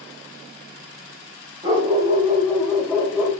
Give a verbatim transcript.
(no speech)